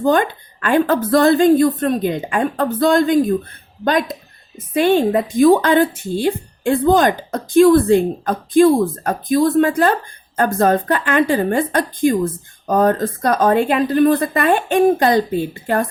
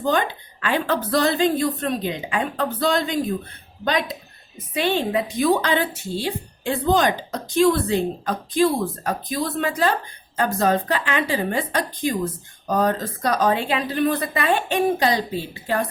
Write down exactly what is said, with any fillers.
what? I am absolving you from guilt. I am absolving you. But saying that you are a thief is what? Accusing. Accuse. Accuse मतलब absolve का antonym is accuse. और उसका और एक antonym हो सकता है inculpate. क्या